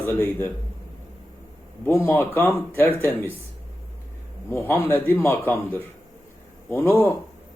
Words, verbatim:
yazılıydı. Bu makam tertemiz, Muhammed'in makamdır. Onu